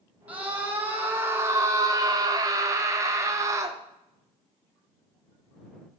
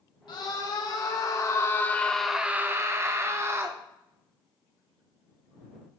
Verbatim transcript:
(no speech)